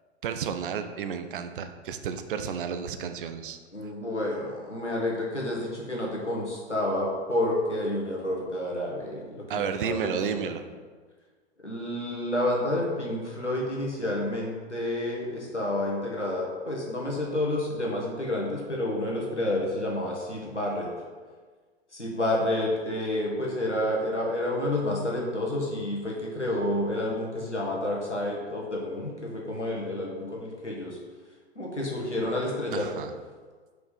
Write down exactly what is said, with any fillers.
personal y me encanta que estén personales las canciones. Bueno, me alegra que hayas dicho que no te constaba porque hay un error grave. Lo que A ver, pasa dímelo, es dímelo. que la banda de Pink Floyd inicialmente estaba integrada, pues no me sé todos los demás integrantes, pero uno de los creadores se llamaba Sid Barrett. Sid Barrett, eh, pues era, era, era uno de los más talentosos y fue el que creó el álbum que se llama Dark Side of the Moon, que fue como el, el álbum con el que ellos como que surgieron al estrellato. Ajá.